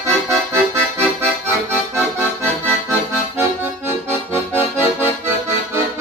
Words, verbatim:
(no speech)